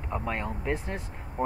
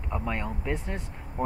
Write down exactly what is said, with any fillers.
of my own business or